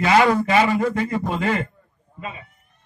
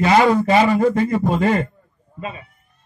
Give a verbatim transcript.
யார் காரணங்கள் தெரிய போகுது.